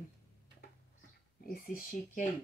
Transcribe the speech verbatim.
esse chique aí.